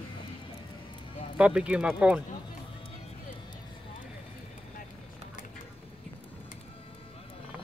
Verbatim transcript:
barbecue mà con.